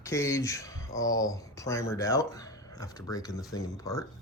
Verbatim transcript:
Cage all primered out after breaking the thing apart.